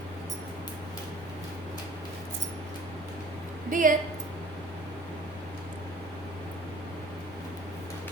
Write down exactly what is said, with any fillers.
Dear,